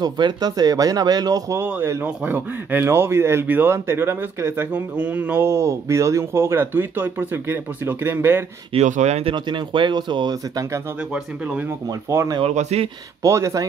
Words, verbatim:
ofertas, eh, vayan a ver el nuevo juego, el nuevo juego, el nuevo video, el video anterior, amigos, que les traje un, un nuevo video de un juego gratuito, ahí por si, quieren, por si lo quieren ver, y os, obviamente no tienen juegos, o se están cansados de jugar siempre lo mismo como el Fortnite o algo así, pues ya saben